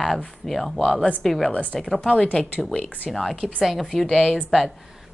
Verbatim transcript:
have, you know, well, let's be realistic. It'll probably take two weeks. You know, I keep saying a few days, but